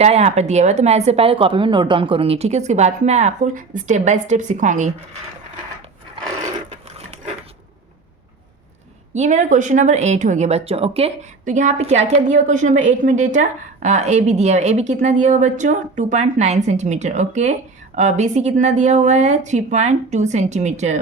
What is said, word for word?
यहाँ पर दिया हुआ है, तो मैं इससे पहले कॉपी में नोट डाउन करूँगी, ठीक है। उसके बाद मैं आपको स्टेप बाय स्टेप सिखाऊंगी। ये मेरा क्वेश्चन नंबर एट हो गया बच्चों, ओके। तो यहाँ पे क्या क्या दिया हुआ क्वेश्चन नंबर एट में डेटा, ए बी दिया हुआ, ए बी कितना दिया हुआ बच्चों, two point nine centimetre, okay. और बी सी कितना दिया हुआ है, थ्री पॉइंट टू सेंटीमीटर,